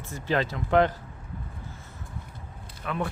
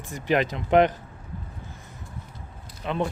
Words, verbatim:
тридцять п'ять ампер.